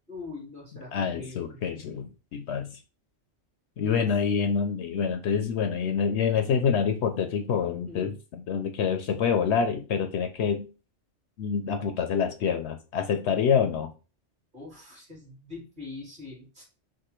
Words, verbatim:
Uy, no será Ah, es que. eso, tipas. Y bueno, y en donde, bueno, entonces, bueno, y en, y en ese escenario hipotético, mm, entonces, donde que se puede volar, y- pero tiene que mm, amputarse las piernas, ¿aceptaría o no? Uf, sí es difícil.